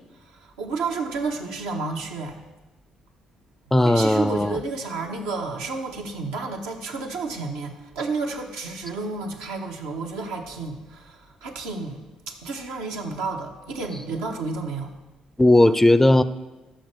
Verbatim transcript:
我不知道是不是真的属于视觉盲区哎。因为其实我觉得呃，那个小孩那个生物体挺大的，在车的正前面，但是那个车直直愣愣的就开过去了，我觉得还挺还挺就是让人意想不到的，一点人道主义都没有。我觉得。